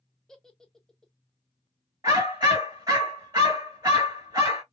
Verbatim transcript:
(no speech)